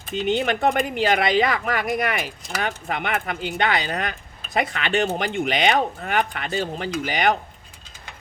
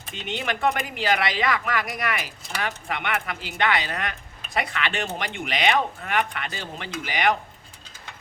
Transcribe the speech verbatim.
สีนี้มันก็ไม่ได้มีอะไรยากมากง่ายๆนะครับสามารถทำเองได้นะฮะใช้ขาเดิมของมันอยู่แล้วนะครับขาเดิมของมันอยู่แล้ว